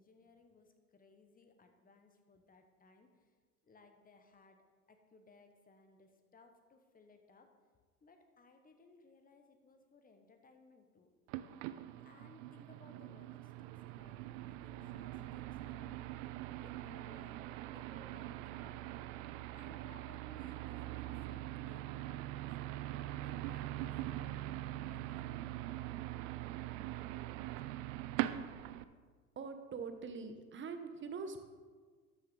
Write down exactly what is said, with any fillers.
Engineering was crazy advanced for that time, like they had aqueducts and stuff to fill it up, but I didn't realize it was for entertainment too. And think about the logistics now. Oh, totally. And you know,